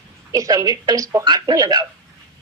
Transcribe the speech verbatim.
इस संविधान को हाथ न लगाओ।